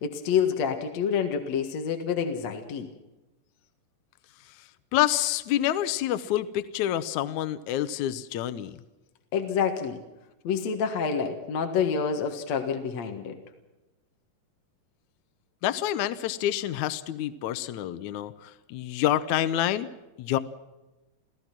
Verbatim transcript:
It steals gratitude and replaces it with anxiety. Plus, we never see the full picture of someone else's journey. Exactly. We see the highlight, not the years of struggle behind it. That's why manifestation has to be personal, you know. Your timeline, your